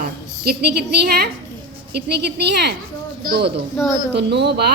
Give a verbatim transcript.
कितनी कितनी है कितनी कितनी है दो दो, दो, दो। तो नौ बार